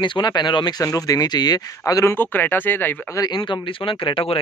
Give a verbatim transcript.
इसको ना panoramic sunroof देनी चाहिए। अगर उनको क्रेटा से अगर इन कंपनीज को ना क्रेटा को